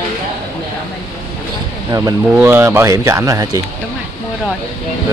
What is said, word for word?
Mình mua bảo hiểm cho ảnh rồi hả chị? Đúng rồi, mua rồi.